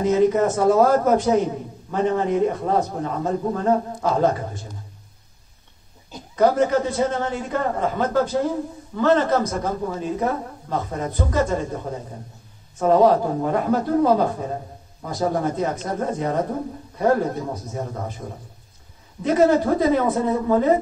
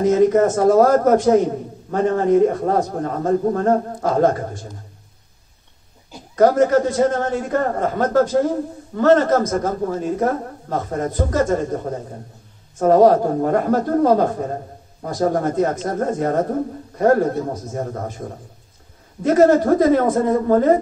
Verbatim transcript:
غيرك صلوات بابشين من من يري إخلاص من عمل بو من أعلاك تشنا كم ركعت تشنا من يريك رحمة بابشين من كم سكم بو من يريك مغفرة سبكة زرد خداي كان صلوات ورحمة ومغفرة ما شاء الله متي أكثر لا زيارة كله دي موس زيارة عاشوراء دي كانت هدني أصلا مولد